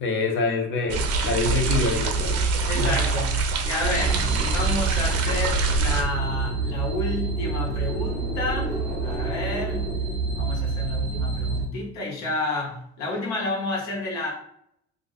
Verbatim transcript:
Sí, esa es de la dice curiosa. Exacto. Y a ver, vamos a hacer la, la última pregunta. A ver, vamos a hacer la última preguntita y ya... La última la vamos a hacer de la